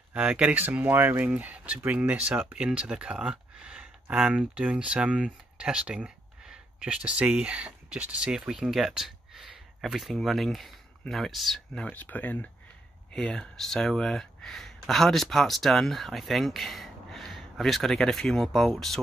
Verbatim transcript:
uh, getting some wiring to bring this up into the car, and doing some testing just to see just to see if we can get everything running now it's now it's put in here. So uh, the hardest part's done, I think. I've just got to get a few more bolts